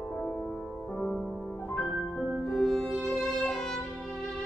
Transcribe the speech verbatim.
(no speech)